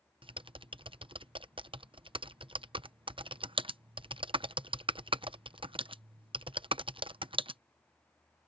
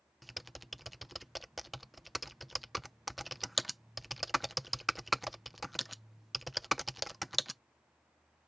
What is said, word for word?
(no speech)